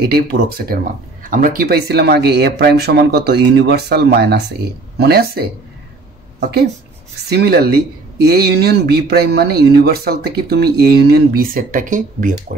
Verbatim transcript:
এটাই পূরক সেটের মান। আমরা কি পাইছিলাম আগে, এ প্রাইম সমান কত, ইউনিভার্সাল মাইনাস এ, মনে আছে? ওকে, সিমিলারলি এ ইউনিয়ন বি প্রাইম মানে ইউনিভার্সাল থেকে তুমি এ ইউনিয়ন বি সেটটাকে বিয়োগ করো।